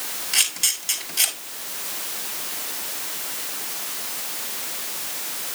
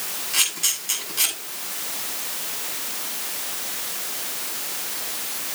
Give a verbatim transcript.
(no speech)